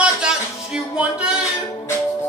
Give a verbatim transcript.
She wanted